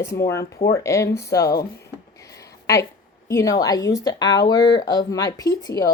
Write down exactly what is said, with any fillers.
is more important. So I, you know, I used the hour of my P T O